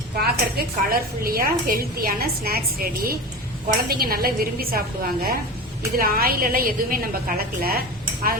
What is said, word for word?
பார்க்கறதுக்கு கலர்ஃபுல்லியா ஹெல்த்தியான snacks ready. குழந்தைங்க நல்லா விரும்பி சாப்பிடுவாங்க. இதுல ஆயில் எல்லாம் எதுவுமே நம்ம கலக்கல, அதனால